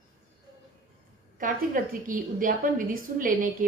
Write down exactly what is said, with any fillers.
कार्तिक व्रत की उद्यापन विधि सुन लेने के